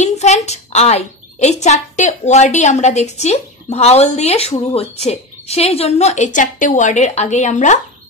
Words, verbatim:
infant I এই চারটে ওয়ার্ডই আমরা দেখছি ভাওয়েল দিয়ে শুরু হচ্ছে, সেই জন্য এই চারটে ওয়ার্ডের আগেই আমরা